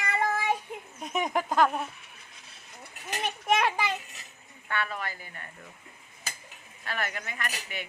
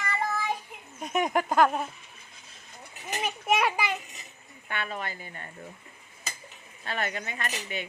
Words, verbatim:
ตาลอยตาลอยไม่แก้ได้ตาลอยเลยนะดูอร่อยกันไหมคะเด็ก